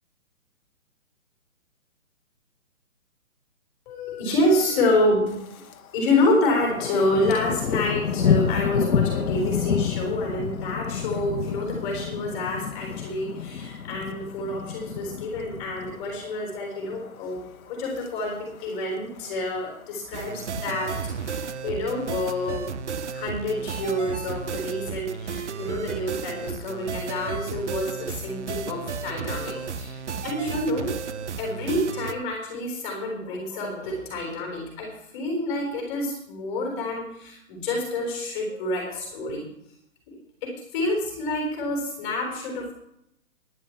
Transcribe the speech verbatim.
Yes, so you know that uh, last night uh, I was watching a K B C show, and in that show, you know, the question was asked actually, and four options was given, and the question was that you know, oh, which of the following event uh, describes that you know, uh, hundred years of the recent, you know, the news that was coming, and the answer was the sinking of Titanic. And you know, every time actually someone brings up the Titanic, I feel like it is more than just a shipwreck story. It feels like a snapshot of